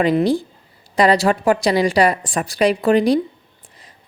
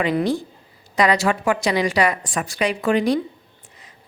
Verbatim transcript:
করেননি তারা ঝটপট চ্যানেলটা সাবস্ক্রাইব করে নিন।